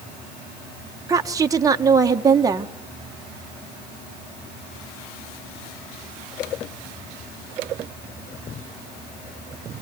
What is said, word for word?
Perhaps you did not know I had been there.